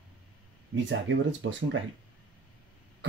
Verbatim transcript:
मी जागेवरच बसून राहिलो.